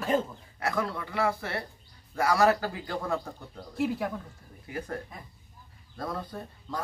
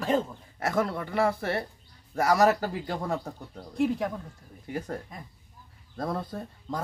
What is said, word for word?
এখন ঘটনা আছে যে আমার একটা বিজ্ঞাপন আপনাকে করতে হবে। কি বিজ্ঞাপন করতে হবে? ঠিক আছে, হ্যাঁ, যেমন হচ্ছে